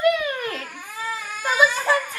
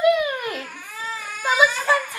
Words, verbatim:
That looks fantastic.